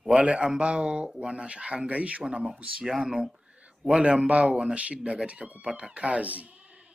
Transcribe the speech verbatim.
wale ambao wanahangaishwa na mahusiano, wale ambao wana shida katika kupata kazi,